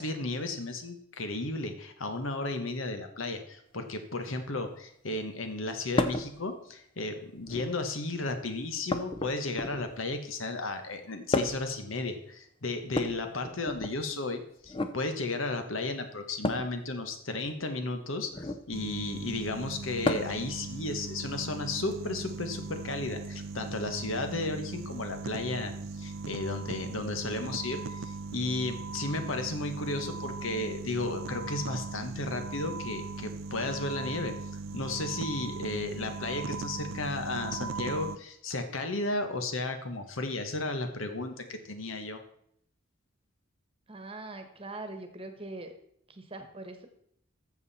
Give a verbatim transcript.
ver nieve se me hace increíble a una hora y media de la playa, porque por ejemplo en, en la Ciudad de México, eh, yendo así rapidísimo puedes llegar a la playa quizás a, en seis horas y media. De, de la parte donde yo soy puedes llegar a la playa en aproximadamente unos treinta minutos y, y digamos que ahí sí es, es una zona súper súper súper cálida, tanto la ciudad de origen como la playa eh, donde, donde solemos ir. Y sí me parece muy curioso porque, digo, creo que es bastante rápido que, que puedas ver la nieve. No sé si eh, la playa que está cerca a Santiago sea cálida o sea como fría. Esa era la pregunta que tenía yo. Ah, claro, yo creo que quizás por eso.